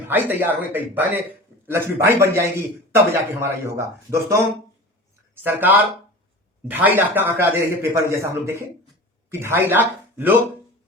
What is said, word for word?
भाई तैयार हुए, कई बहनें लक्ष्मीबाई बन जाएंगी, तब जाके हमारा ये होगा। दोस्तों, सरकार ढाई लाख का आंकड़ा दे रही है पेपर में, जैसा हम लोग देखें कि ढाई लाख लोग